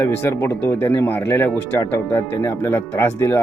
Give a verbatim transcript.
विसर पडतो, त्यांनी मारलेल्या गोष्टी आठवतात, त्यांनी आपल्याला त्रास दिला